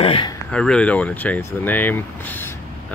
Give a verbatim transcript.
I really don't want to change the name.